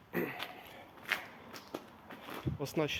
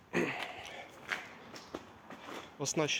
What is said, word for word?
Оснащений